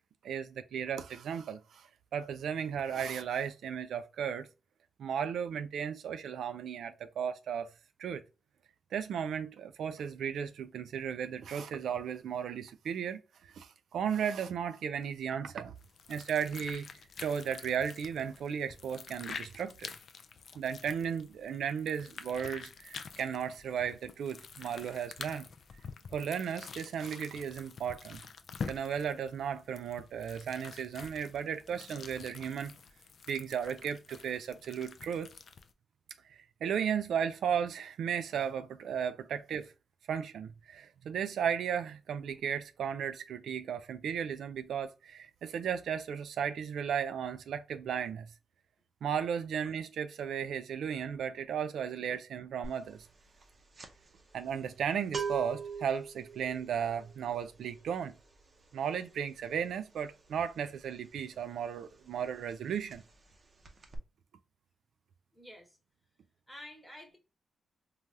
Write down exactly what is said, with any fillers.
is the clearest example. By preserving her idealized image of Kurds, Marlowe maintains social harmony at the cost of truth. This moment forces readers to consider whether truth is always morally superior. Conrad does not give an easy answer. Instead, he shows that reality, when fully exposed, can be destructive. The intended, intended words cannot survive the truth Marlowe has learned. For learners, this ambiguity is important. The novella does not promote uh, cynicism, eh, but it questions whether human beings are equipped to face absolute truth. Illusions, while false, may serve a prot- uh, protective function. So, this idea complicates Conrad's critique of imperialism because it suggests that societies rely on selective blindness. Marlowe's journey strips away his illusion, but it also isolates him from others. And understanding this cost helps explain the novel's bleak tone. Knowledge brings awareness, but not necessarily peace or moral, moral resolution. Yes. And I think